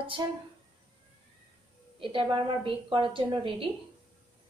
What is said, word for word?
আচ্ছা, এটা আবার আমার বেক করার জন্য রেডি।